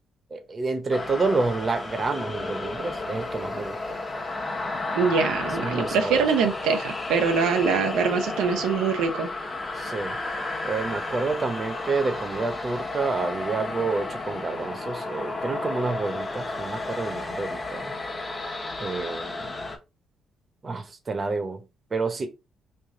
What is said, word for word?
Eh, entre todos los la- granos y legumbres es el que más me gusta. Ya, Es no, yo prefiero las sabroso. lentejas, pero la- las garbanzos también son muy ricos. Sí. Eh, me acuerdo también que de comida turca había algo hecho con garbanzos, eh, que eran como unas bolitas, no me acuerdo el nombre ahorita. Eh, ah, te la debo. Pero sí.